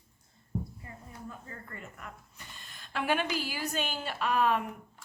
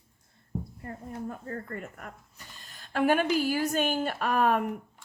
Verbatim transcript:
Apparently I'm not very great at that. I'm going to be using um,